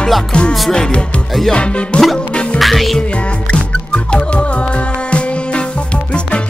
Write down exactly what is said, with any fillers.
Black Roots Radio. Hey yo. Respect